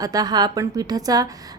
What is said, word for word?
आता हा आपण पिठाचा